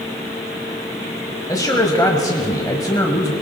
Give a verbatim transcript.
As sure as God sees me, I'd sooner lose